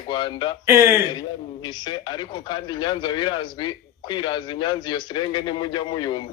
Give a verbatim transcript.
Rwanda yari yaruhise ariko kandi Nyanza birazwi kwiraza Nyanza iyo sirenge ntimujya muyumva